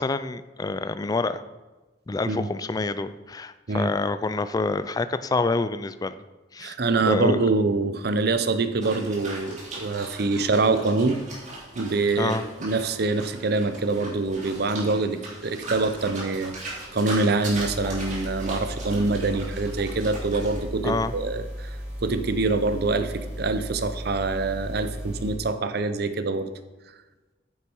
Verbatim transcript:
مثلا آه، من ورقة بال مم. ألف وخمسمية دول. مم. فكنا في الحياة كانت صعبة أوي بالنسبة لنا. انا اه برضو انا ليا صديقي برضو في شرع وقانون، آه. بنفس نفس كلامك كده، برضو بيبقى عنده عقد كتاب اكتر من قانون العام مثلا، ما اعرفش قانون مدني، حاجات زي كده بتبقى برضو كتب اه كتب كبيرة برضو، ألف كت- ألف صفحة، ألف وخمسمية صفحة، حاجات زي كده برضو.